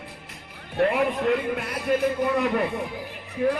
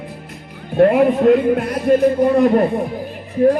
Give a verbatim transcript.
ball scoring match हेले कोन हबो खेल